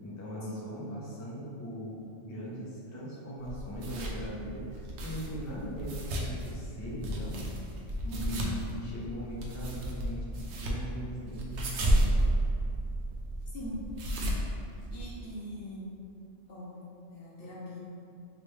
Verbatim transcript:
Então elas vão passando por grandes transformações na vida dele, e não tem nada a ver com ser então, e, e chega um momento que ela realmente Sim. E, e bom, é, a terapia